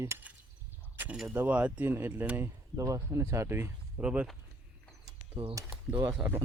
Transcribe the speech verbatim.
એટલે દવા હતી ને એટલે નહીં દવા છે ને છાંટવી બરાબર. તો દવા છાંટવા